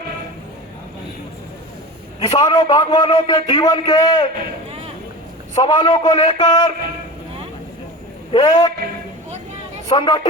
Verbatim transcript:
किसानों बागवानों के जीवन के सवालों को लेकर एक संगठित